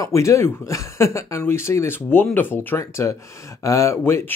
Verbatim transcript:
We do, and we see this wonderful tractor, uh, which